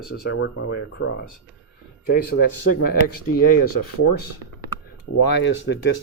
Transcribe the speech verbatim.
as I work my way across. Okay, so that sigma x dA is a force. Y is the distance